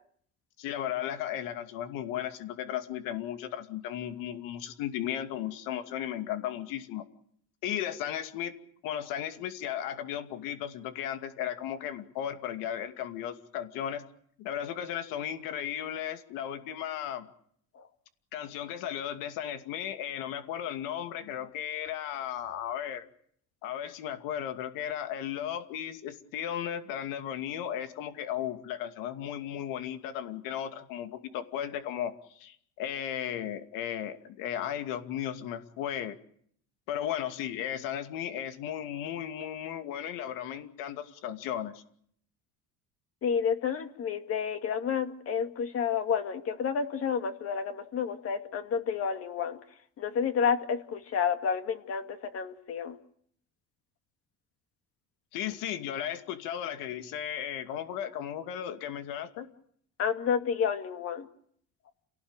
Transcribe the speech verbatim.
Sí, la verdad la, ca- eh, la canción es muy buena, siento que transmite mucho, transmite mu- mu- muchos sentimientos, muchas emociones y me encanta muchísimo. Y de Sam Smith, bueno, Sam Smith sí ha, ha cambiado un poquito, siento que antes era como que mejor, pero ya él cambió sus canciones. La verdad sus canciones son increíbles. La última canción que salió de Sam Smith, eh, no me acuerdo el nombre, creo que era, a ver, a ver si me acuerdo, creo que era el Love is Stillness That I Never Knew, es como que, uff, la canción es muy, muy bonita, también tiene otras como un poquito fuertes, como, eh, eh, eh, ay Dios mío, se me fue, pero bueno, sí, eh, Sam Smith es muy, muy, muy, muy bueno y la verdad me encantan sus canciones. Sí, de Sam Smith, de que nada más he escuchado, bueno, yo creo que he escuchado más, pero la que más me gusta es I'm Not the Only One. No sé si tú la has escuchado, pero a mí me encanta esa canción. Sí, sí, yo la he escuchado, la que dice, eh, ¿cómo fue que, cómo fue que, lo- que mencionaste? I'm Not the Only One.